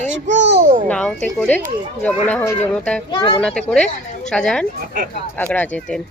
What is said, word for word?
নাওতে করে যমুনা হয়ে যমুনা যমুনাতে করে শাহজাহান আগ্রা যেতেন।